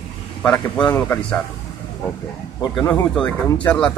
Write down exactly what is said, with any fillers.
para que puedan localizarlo. Okay. Porque no es justo de que un charlatán